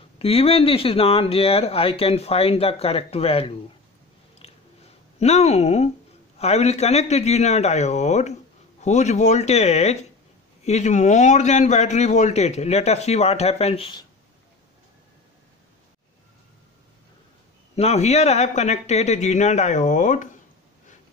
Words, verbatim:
So even this is not there, I can find the correct value. Now I will connect a Zener diode whose voltage is more than battery voltage. Let us see what happens. Now here I have connected a Zener diode